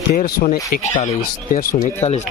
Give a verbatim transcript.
તેરસો ને એકતાલીસ તેરસો ને એકતાલીસ